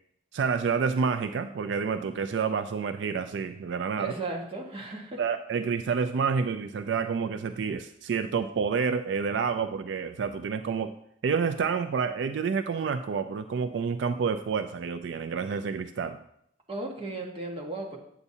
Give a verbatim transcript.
O sea, la ciudad es mágica, porque dime tú, ¿qué ciudad va a sumergir así de la nada? Exacto. O sea, el cristal es mágico, el cristal te da como que ese ti- cierto poder eh, del agua, porque, o sea, tú tienes como, ellos están, por ahí- eh, yo dije como una escoba, pero es como con un campo de fuerza que ellos tienen, gracias a ese cristal. Ok, entiendo. Wow, pues.